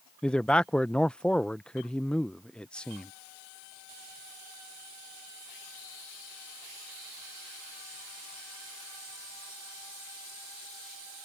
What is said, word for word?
Neither backward nor forward could he move, it seemed.